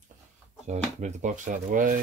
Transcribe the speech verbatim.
So let's move the box out of the way.